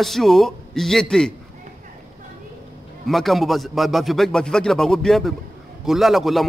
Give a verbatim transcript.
Sio yete makambo ba ba ba ba ba bien ko la la ko la